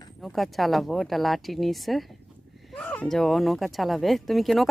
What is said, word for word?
নৌকা চালাবো, এটা লাঠি নিছে যে ও নৌকা চালাবে। তুমি কি নৌকা